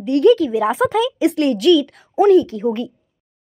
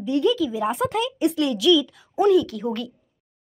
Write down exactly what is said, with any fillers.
दीघे की विरासत है, इसलिए जीत उन्हीं की होगी।